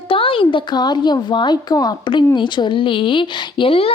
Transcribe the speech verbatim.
தான் இந்த காரியம் வாய்க்கும் அப்படின்னு சொல்லி எல்லா